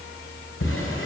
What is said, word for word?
(no speech)